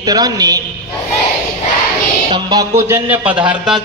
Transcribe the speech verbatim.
इतरांनी तंबाखूजन्य पदार्थाचा